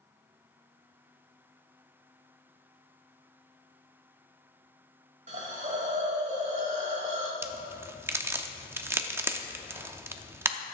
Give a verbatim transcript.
(no speech)